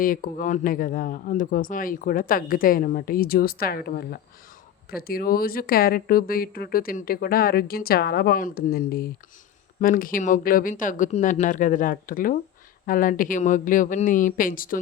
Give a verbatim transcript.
ఎక్కువగా ఉంటున్నాయి కదా, అందుకోసం అవి కూడా తగ్గుతాయి అన్నమాట ఈ జ్యూస్ తాగటం వల్ల. ప్రతిరోజు క్యారెట్ బీట్రూట్ తింటే కూడా ఆరోగ్యం చాలా బాగుంటుందండి. మనకి హిమోగ్లోబిన్ తగ్గుతుంది అంటున్నారు కదా డాక్టర్లు, అలాంటి హిమోగ్లోబిన్ని పెంచుతుంది.